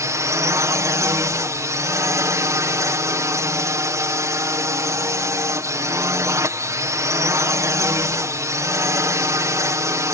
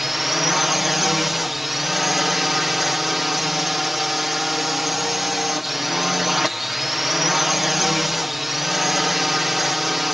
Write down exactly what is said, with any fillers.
(no speech)